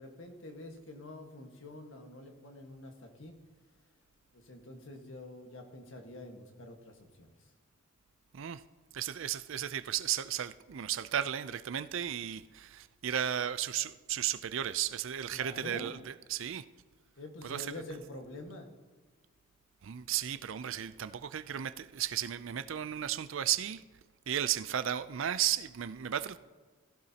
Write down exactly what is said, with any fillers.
De repente ves que no funciona o no le ponen un hasta aquí, pues entonces yo ya pensaría en buscar otras opciones. Mm, es, es, es decir, pues sal, bueno, saltarle directamente y ir a sus, sus superiores, es el gerente claro. del... De, sí. Eh, pues ¿Puedo si hacer el problema? Sí, pero hombre, si tampoco quiero meter... Es que si me, me meto en un asunto así y él se enfada más, me, me va a tratar...